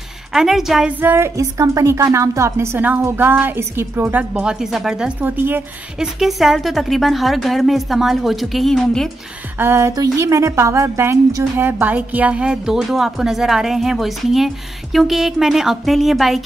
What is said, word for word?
Energiser इस company का नाम तो आपने सुना होगा। इसकी प्रोडक्ट बहुत ही ज़बरदस्त होती है। इसके सेल तो तकरीबन हर घर में इस्तेमाल हो चुके ही होंगे। आ, तो ये मैंने पावर बैंक जो है बाय किया है, दो दो आपको नज़र आ रहे हैं, वो इसलिए क्योंकि एक मैंने अपने लिए बाय